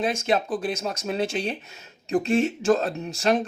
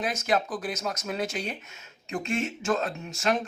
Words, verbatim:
इसके आपको grace marks मिलने चाहिए, क्योंकि जो संघ